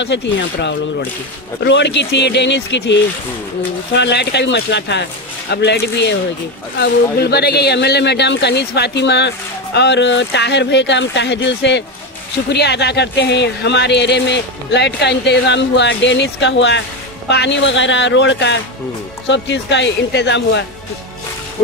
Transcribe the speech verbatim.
से थी यहाँ प्रॉब्लम रोड की रोड की थी, ड्रेनेज की थी, थोड़ा लाइट का भी मसला था। अब लाइट भी ये होगी। अब गुलबर्गा के एमएलए मैडम कनीज फातिमा और ताहिर भाई का हम ताहे दिल से शुक्रिया अदा करते हैं। हमारे एरिया में लाइट का इंतजाम हुआ, ड्रेनेज का हुआ, पानी वगैरह, रोड का सब चीज का इंतजाम हुआ।